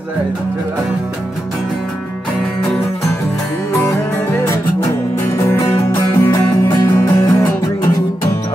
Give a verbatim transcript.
Very cool.